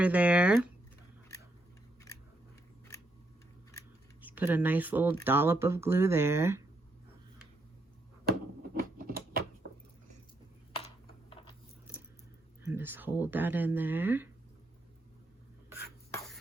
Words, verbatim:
there. Just put a nice little dollop of glue there. And just hold that in there.